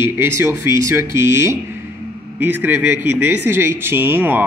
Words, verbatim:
esse ofício aqui e escrever aqui desse jeitinho, ó.